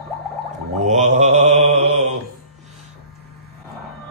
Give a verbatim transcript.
Whoa.